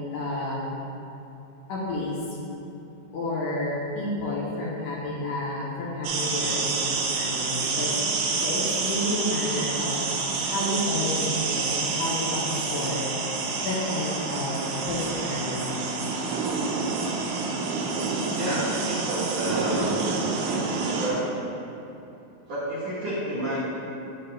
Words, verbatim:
um, a place or people from having uh from having different experience. So so it's really a matter of how we communicate and how we absorb that kind of personality. Yeah, I think so. Um, but but if you can imagine,